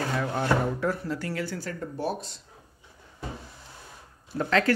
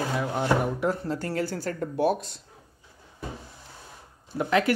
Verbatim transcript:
have our router, nothing else inside the box. The package